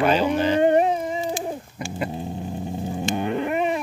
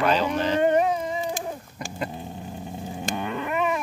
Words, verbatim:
on there.